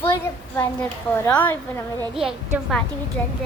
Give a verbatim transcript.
பூஜை பண்ண போகிறோம். இப்போ நம்ம ரெடி ஆகிட்டு பாட்டி வீட்டிலேருந்து